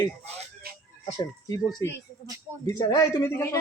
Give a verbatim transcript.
আসেন কি বলছি বিচার এই তুমি